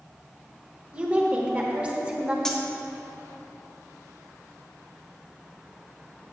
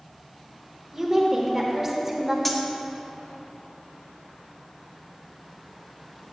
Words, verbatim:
You may think that persons who love